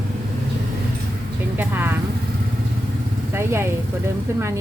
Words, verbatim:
เป็นกระถางไซส์ใหญ่กว่าเดิมขึ้นมา